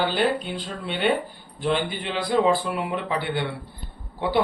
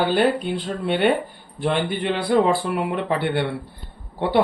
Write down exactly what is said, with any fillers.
থাকলে স্ক্রিনশট মেরে জয়ন্তী জুয়েলার্সের হোয়াটসঅ্যাপ নম্বরে পাঠিয়ে দেবেন। কত